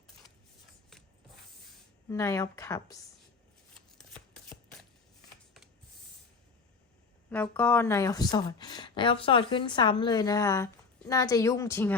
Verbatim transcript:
Nine of Cups แล้วก็ Nine of Swords Nine of Swords ขึ้นซ้ำเลยนะคะน่าจะยุ่งจริงอะ